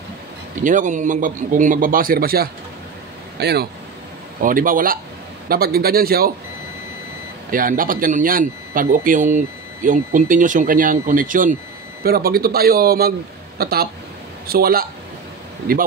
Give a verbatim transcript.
Tingnan nyo kung, magba, kung magbabasir ba siya. Ayan o. O, di ba wala? Dapat ganyan siya o. Ayan, dapat ganun yan. Pag okay yung, yung continuous yung kanyang connection. Pero pag ito tayo magtatap, so wala. Di ba?